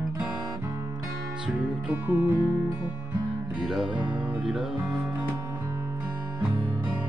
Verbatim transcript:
sur ton cours, lila, lila.